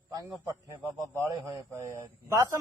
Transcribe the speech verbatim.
ਤੰਗ ਪੱਠੇ ਬਾਬਾ ਬਾਲੇ ਹੋਏ ਪਏ ਆ।